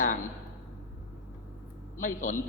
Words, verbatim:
ต่างไม่สน